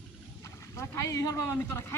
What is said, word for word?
খাই হল আমি তোরা খাই